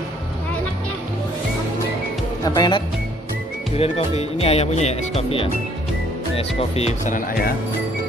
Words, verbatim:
Enak ya. Apa enak? Durian kopi. Ini ayah punya ya, es kopi ya. Ini es kopi pesanan ayah.